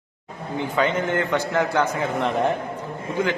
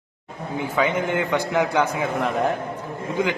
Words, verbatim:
இன்னைக்கு final first நாள் கிளாஸுங்கிறதுனால புது